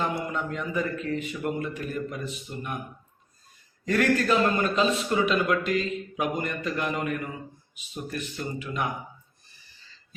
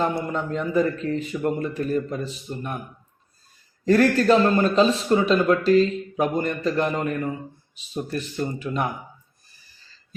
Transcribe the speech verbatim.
నామమున మీ అందరికీ శుభములు తెలియపరుస్తున్నాను. ఈ రీతిగా మిమ్మల్ని కలుసుకున్నటను బట్టి ప్రభువుని ఎంతగానో నేను స్తుతిస్తూ ఉంటున్నాను.